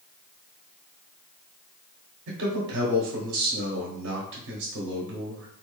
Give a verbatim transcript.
Picked up a pebble from the snow and knocked against the low door.